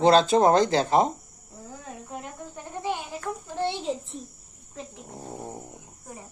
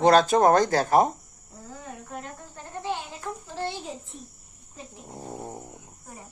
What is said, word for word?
ঘোরাচ্ছ বাবাই দেখাও।